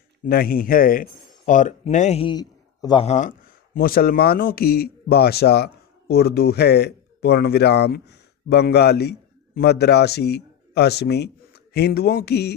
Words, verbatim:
नहीं है और न ही वहाँ मुसलमानों की भाषा उर्दू है। पूर्ण विराम। बंगाली, मद्रासी, असमी हिंदुओं की